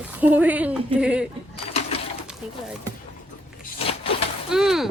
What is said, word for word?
Oh, hindi. Mm.